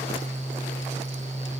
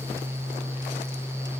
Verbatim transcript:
(no speech)